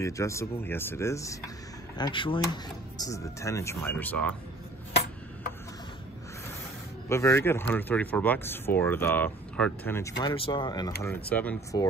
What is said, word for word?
Adjustable? Yes, it is. Actually, this is the ten inch miter saw. But very good. one hundred thirty-four bucks for the Hart ten inch miter saw and one hundred seven for